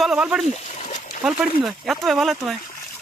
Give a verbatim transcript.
వాళ్ళు వాళ్ళు పడింది వాళ్ళు పడింది ఎత్తవే వాళ్ళు ఎత్తవే